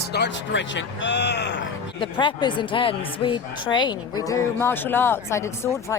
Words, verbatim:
Start stretching. Ugh. The prep is intense. We train. We do martial arts. I did sword fighting.